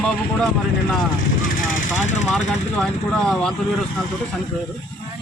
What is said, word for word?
బాబు కూడా మరి నిన్న సాయంత్రం ఆరు గంటలకు ఆయన కూడా వాంతులు విరోచనాలతో చనిపోయారు.